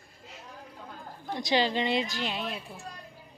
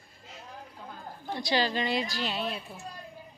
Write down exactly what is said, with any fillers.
अच्छा गणेश जी हैं ये तो।